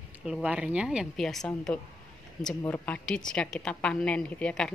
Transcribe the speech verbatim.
luarnya yang biasa untuk jemur padi jika kita panen gitu ya, karena